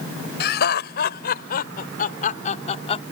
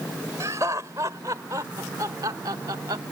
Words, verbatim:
(no speech)